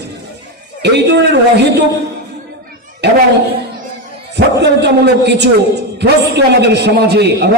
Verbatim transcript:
এই ধরনের অহেতুক এবং ফটকারিতামূলক কিছু প্রশ্ন আমাদের সমাজে